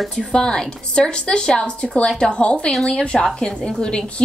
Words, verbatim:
to find. Search the shelves to collect a whole family of Shopkins, including cute